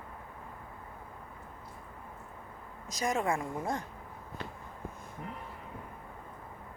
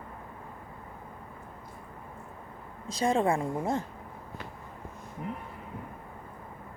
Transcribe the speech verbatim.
이샤하러 가는구나. 응?